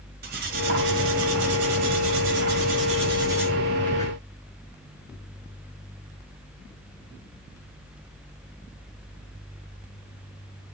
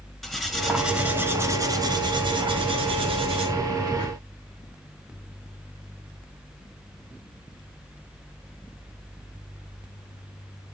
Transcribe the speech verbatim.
(no speech)